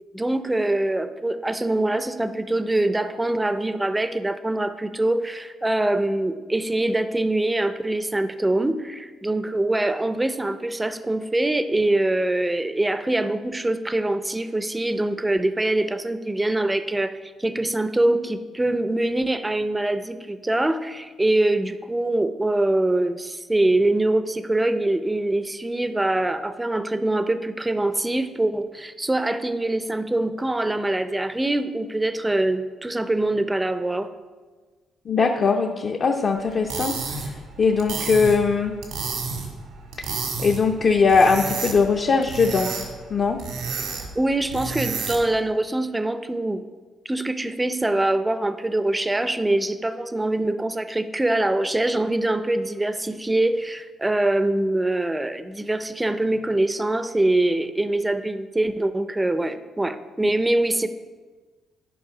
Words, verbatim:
Donc, euh, pour- à ce moment-là, ce sera plutôt de d'apprendre à vivre avec et d'apprendre à plutôt euh, essayer d'atténuer un peu les symptômes. Donc, ouais, en vrai, c'est un peu ça ce qu'on fait. Et, euh, et après, il y a beaucoup de choses préventives aussi. Donc, euh, des fois, il y a des personnes qui viennent avec euh, quelques symptômes qui peuvent mener à une maladie plus tard. Et euh, du coup, euh, c'est les neuropsychologues, ils, ils les suivent à, à faire un traitement un peu plus préventif pour soit atténuer les symptômes quand la maladie arrive ou peut-être euh, tout simplement ne pas l'avoir. D'accord, ok. Ah, c'est intéressant. Et donc, euh, et donc, il y a un petit peu de recherche dedans, non? Oui, je pense que dans la neuroscience, vraiment tout, tout ce que tu fais, ça va avoir un peu de recherche, mais j'ai pas forcément envie de me consacrer que à la recherche. J'ai envie d'un peu diversifier, euh, euh, diversifier un peu mes connaissances et, et mes habilités. Donc, euh, ouais, ouais. Mais, mais oui, c'est